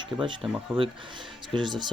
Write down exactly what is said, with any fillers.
Бачите, маховик, скоріш за все,